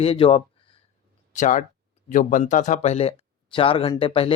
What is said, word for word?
ये जो अब चार्ट जो बनता था पहले चार घंटे पहले